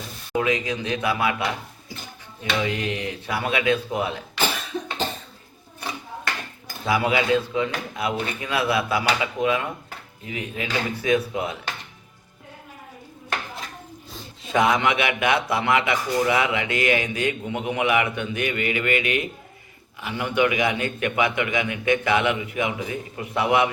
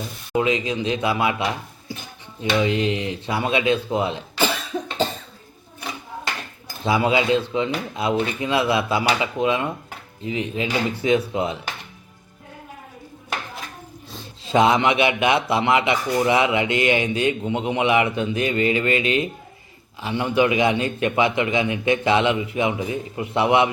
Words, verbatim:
ఉడికింది టమాటా. ఈ చామగడ్డ వేసుకోవాలి. చామగడ్డ వేసుకొని ఆ ఉడికిన టమాటా కూరను ఇవి రెండు మిక్స్ చేసుకోవాలి. చామగడ్డ టమాటా కూర రెడీ అయింది. గుమగుమలాడుతుంది. వేడివేడి అన్నంతో కానీ చపాతీతో కానీ తింటే చాలా రుచిగా ఉంటుంది. ఇప్పుడు స్టవ్ ఆఫ్